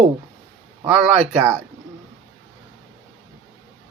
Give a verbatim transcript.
Oh, I like that.